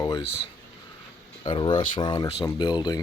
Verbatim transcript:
Always at a restaurant or some building.